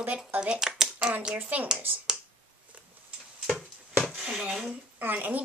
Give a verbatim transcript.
bit of it onto your fingers. And then on any